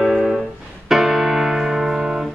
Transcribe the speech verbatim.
(no speech)